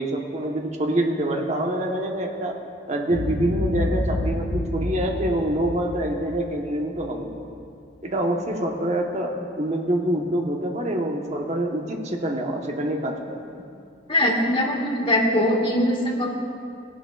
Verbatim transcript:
এসব করে যদি ছড়িয়ে দিতে পারে তাহলে দেখা যাবে একটা রাজ্যের বিভিন্ন জায়গায় চাকরি বাকরি ছড়িয়ে আছে এবং লোক হয়তো এক জায়গায় কেন্দ্রীভূত হবে। এটা অবশ্যই সরকারের একটা উল্লেখযোগ্য উদ্যোগ হতে পারে এবং সরকারের উচিত সেটা নেওয়া, সেটা নিয়ে কাজ করা। হ্যাঁ, যেমন তুমি দেখো ইংলিশের কথা